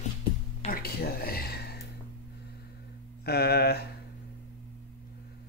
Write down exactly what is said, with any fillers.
Okay. Uh,